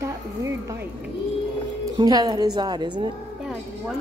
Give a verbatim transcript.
That weird bike. Yeah, that is odd, isn't it? Yeah, like one